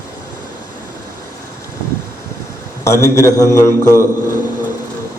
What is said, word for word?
അനുഗ്രഹങ്ങൾക്ക്